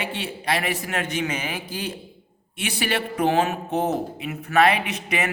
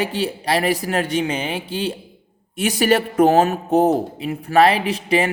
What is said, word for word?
कि ionisation energy में कि इस इलेक्ट्रॉन को इन्फिनाइट डिस्टेंस